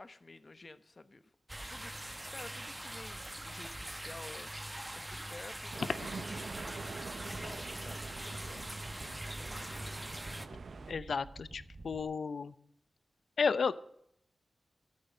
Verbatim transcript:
acho meio nojento, sabe? Tudo, cara, tudo que vem de jeito especial aqui perto. Exato, tipo... Eu, eu